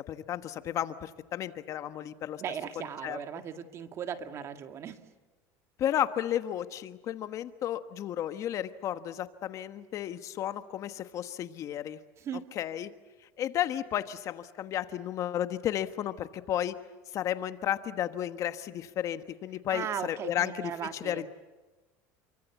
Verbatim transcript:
Perché tanto sapevamo perfettamente che eravamo lì per lo Beh, stesso era chiaro, concerto. eravate tutti in coda per una ragione. Però quelle voci in quel momento, giuro, io le ricordo esattamente il suono come se fosse ieri, okay, e da lì poi ci siamo scambiati il numero di telefono perché poi saremmo entrati da due ingressi differenti, quindi poi Ah, sare okay, era quindi anche non difficile ri eravate